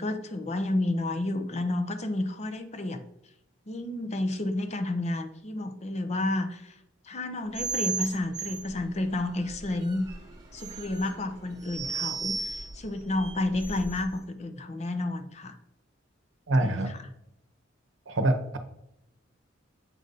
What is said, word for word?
ก็ถือว่ายังมีน้อยอยู่และน้องก็จะมีข้อได้เปรียบยิ่งในชีวิตในการทำงานที่บอกได้เลยว่าถ้าน้องได้เปรียบภาษาอังกฤษภาษาอังกฤษน้อง excellent superior มากกว่าคนอื่นเขาชีวิตน้องไปได้ไกลมากกว่าคนอื่นเขาแน่นอนค่ะใช่ครับเพราะแบบ